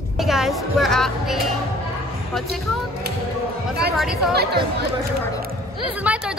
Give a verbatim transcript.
Hey guys, we're at the, what's it called? What's guys, the party called? This is my third, this is my third